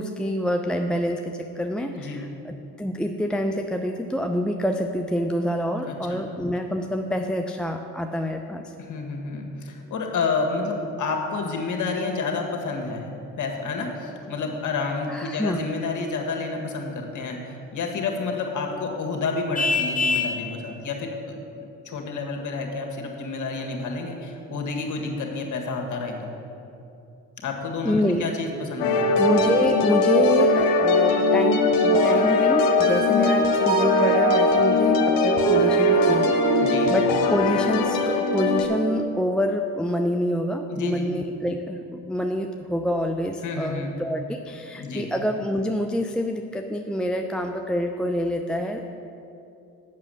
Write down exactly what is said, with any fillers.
उसकी work life balance के चक्कर में जी। अ, इत इतने टाइम से कर रही थी, तो अभी भी कर सकती थी एक दो साल और अच्छा। और मैं कम से कम पैसे एक्स्ट्रा आता मेरे पास। हुँ, हुँ, हुँ। और अ, मतलब आपको ज़िम्मेदारियाँ ज़्यादा पसंद है, पैसा है ना? मतलब आराम की जगह हाँ। ज़िम्मेदारियाँ ज़्यादा लेना पसंद करते हैं या सिर्फ़ मतलब आपको ओहदा भी बड़ा चाहिए ज़िम्मेदारियों के साथ या फिर अ, छोटे लेवल पे रह के आप सिर्फ़ ज़िम्मेदारियाँ निभा लेंगे, ओहदे की कोई दिक्कत नहीं है, पैसा आता रहेगा? आपको दोनों में से क्या चीज़ नहीं, पसंद है ज़्यादा? मुझे मुझे अ, टाइम टाइम बिंग जैसे मेरा एक्सपीरियंस बढ़ रहा है वैसे मुझे अपना पोज़ीशन भी चाहिए। जी, but ji. Positions position over money नहीं होगा। जी, जी। मनी लाइक मनी होगा ऑलवेज़ हुँ, अ, हुँ, हुँ। प्रायोरिटी कि जी। अगर मुझे मुझे इससे भी दिक्कत नहीं कि मेरे काम का क्रेडिट कोई ले लेता है।